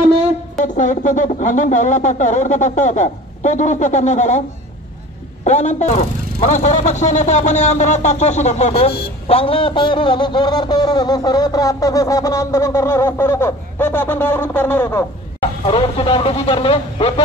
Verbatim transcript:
एक साईडचा जो खांदून भरला पट्टा रोडचा पट्टा होता तो दुरुस्त करण्यात आला। त्यानंतर म्हणून सर्वपक्षीय नेते आपण या आंदोलनात मागच्या वर्षी घेतले होते, चांगली तयारी झाली, जोरदार तयारी झाली। सर्वत्र आता जसं आपण आंदोलन करणार रस्ता रोको तेच आपण राजूत करणार होतो। रोडची डागडुजी करणे